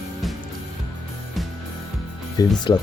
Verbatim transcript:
Więc